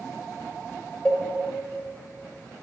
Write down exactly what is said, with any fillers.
(no speech)